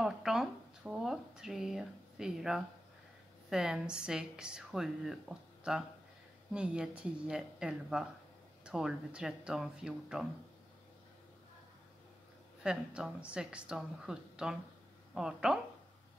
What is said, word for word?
arton, två, tre, fyra, fem, sex, sju, åtta, nio, tio, elva, tolv, tretton, fjorton, femton, sexton, sjutton, arton,